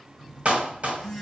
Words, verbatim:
(no speech)